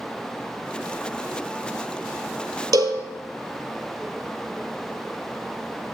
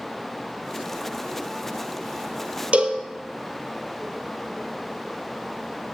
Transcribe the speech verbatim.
(no speech)